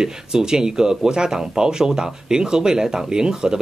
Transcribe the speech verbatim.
组建一个国家党、保守党、联合未来党联合的